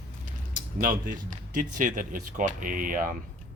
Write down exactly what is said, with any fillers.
Now, they did say that it's got a um,